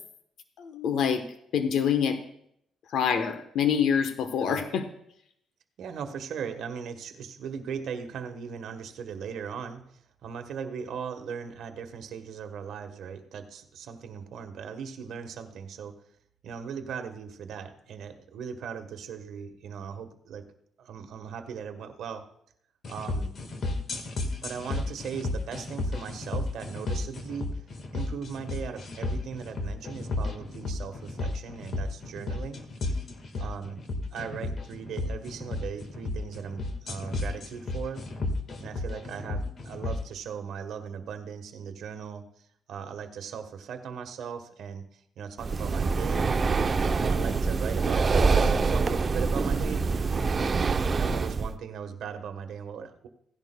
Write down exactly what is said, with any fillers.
like, been doing it prior, many years before. Yeah, no, for sure. I mean, it's it's really great that you kind of even understood it later on. Um, I feel like we all learn at different stages of our lives, right? That's something important, but at least you learned something. So, you know, I'm really proud of you for that, and uh, really proud of the surgery. You know, I hope like I'm I'm happy that it went well. Um, what I wanted to say is the best thing for myself that noticeably improved my day out of everything that I've mentioned is probably self-reflection, and that's journaling. um, I write three day every single day, three things that I'm uh, gratitude for, and I feel like I have I love to show my love and abundance in the journal. Uh, I like to self reflect on myself and you know talk about my day. I like to write about my day, talk a little bit about my day, and you know what was one thing that was bad about my day and what